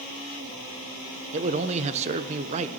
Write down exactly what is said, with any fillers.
It would only have served me right